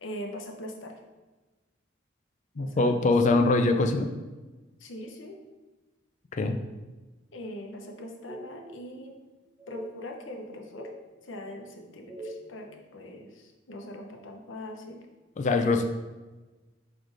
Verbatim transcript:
eh, vas a aplastar. ¿Puedo, puedo usar un rodillo cocido? Sí, sí. Ok. Eh, vas a aplastarla y procura que el grosor sea de dos centímetros para que pues no se rompa tan fácil. O sea, el grosor.